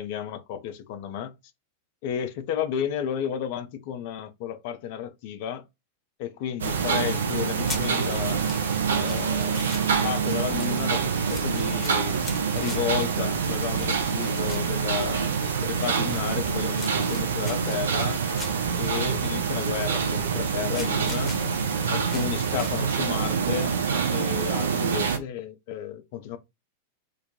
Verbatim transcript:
prendiamo una copia secondo me. E se te va bene, allora io vado avanti con, con la parte narrativa e quindi farei la vicenda parte dalla luna, la sorta di rivolta, parlando del scudo delle parti lunari, poi la sorta della terra e inizia la guerra tra terra e luna. Alcuni scappano su Marte e altri eh, continuano